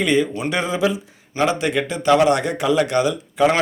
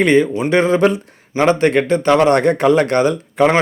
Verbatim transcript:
ஒன்றிரண்டு பேர் நடத்தை கெட்டு தவறாக கள்ளக்காதல் கணவன்